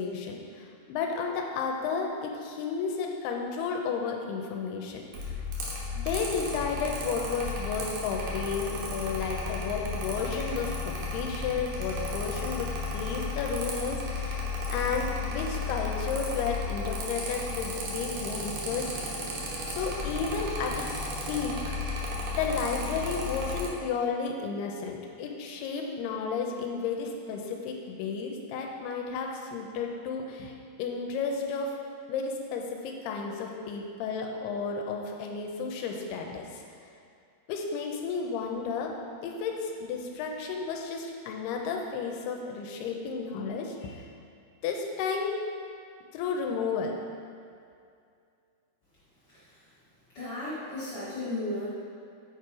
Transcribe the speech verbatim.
information, but on the other, it hints at control over information. They decided what was worth copying, or like uh, what version was official, what version would please the rumors, and which cultures were interpreted with big benefits. So even at its peak, the library wasn't purely innocent. It shaped knowledge in very specific ways that might have suited to interest of very specific kinds of people or of any social status. Which makes me wonder if its destruction was just another phase of reshaping knowledge, this time through removal. That is such a you know